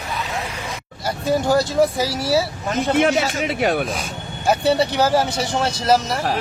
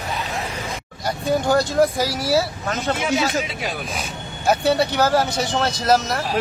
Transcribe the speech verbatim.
Accident হয়েছিল সেই নিয়ে মানুষ অ্যাক্সিডেন্টটা কিভাবে আমি সেই সময় ছিলাম না।